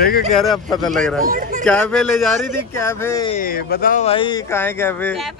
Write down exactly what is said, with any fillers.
देखो कह रहे अब पता लग रहा है। कैफे ले जा रही थी, कैफे बताओ भाई कहाँ है कैफे?